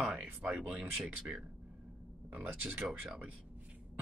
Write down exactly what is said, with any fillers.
Life by William Shakespeare. And let's just go, shall we?